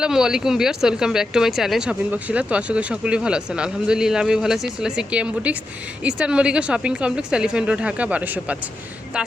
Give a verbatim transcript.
আসসালামু আলাইকুম viewers, welcome back to my channel shopping বক্সিলা। তো আশা করি সকলেই ভালো আছেন। আলহামদুলিল্লাহ আমি ভালো আছি। চলে আসি KM boutiques, eastern Mallika shopping complex, elephant road, Dhaka বারোশো পাঁচ।